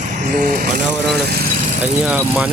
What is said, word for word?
નું અનાવરણ અહીંયા માન